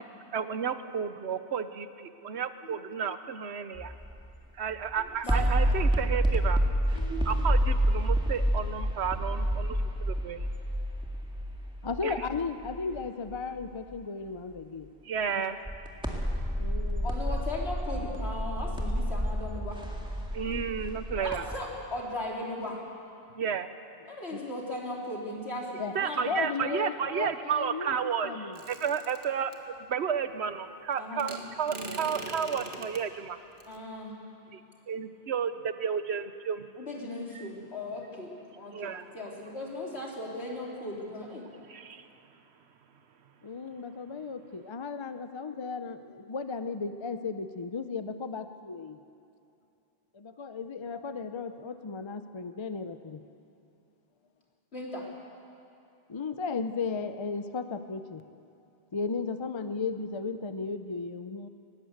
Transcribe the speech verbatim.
ɛ onya cold or call G P onya cold na se no ne ya I I I I think say hay fever I call G P no mo say onum pa no onu fufu the brain. I think I mean I think there is a viral infection going around again. Yeah. Ono what tell you cold ah as we say another no Mm, not like that. Or driving over. Yeah. And then no tell you cold in tears. Oh yeah, oh yeah, oh yeah, it's my car wash. If if by what age man car car car car car wash my age man. Um in your the urgent your imagine oh okay. Okay. Yes, because most as well tell you cold. Mm, but very okay. I had an account there what I need to say change. Just here back back to it. Because is it about the road autumn spring then everything. Winter. Mm, say say it's fast approaching. The name of someone here do the winter near you.